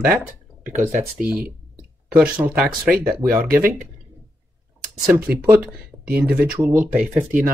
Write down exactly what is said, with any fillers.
that, because that's the personal tax rate that we are giving. Simply put, the individual will pay fifty-nine